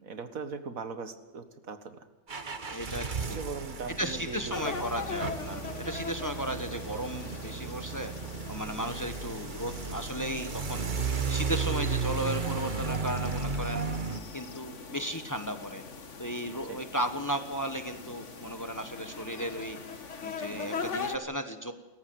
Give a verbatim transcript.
এটাও তো যে খুব ভালো কাজ হচ্ছে তা তো না। এটা যেমন এটা ডাম্পলিং এর শীতের ভিতরে সময় করা যায় আপনার। এটা শীতের সময় করা যায় যে গরম বেশি পড়ছে। মানে মানুষের একটু রোদ আসলেই তখন শীতের সময় যে জলবায়ুর পরিবর্তনের কারণে মনে করেন কিন্তু বেশি ঠান্ডা পড়ে। তো এই রো জি। একটু আগুন না পোহালে কিন্তু মনে করেন আসলে শরীরের ওই যে একটা জিনিস আছে না যে জো